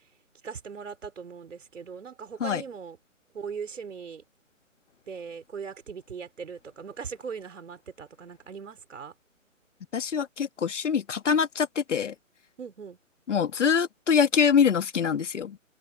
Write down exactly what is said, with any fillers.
聞かせてもらったと思うんですけど、なんか他にもこういう趣味でこういうアクティビティやってるとか、昔こういうのハマってたとかなんかありますか？私は結構趣味固まっちゃってて、うんうん。もうずーっと野球見るの好きなんですよ。